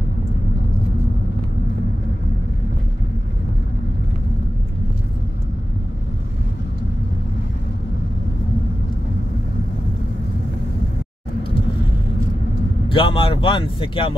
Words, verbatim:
Gamarwan se chiama